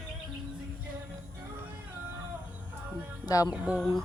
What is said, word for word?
Damo bunga.